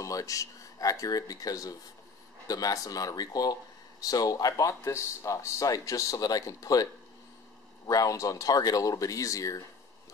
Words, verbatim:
much accurate because of the massive amount of recoil. So I bought this uh, sight just so that I can put rounds on target a little bit easier.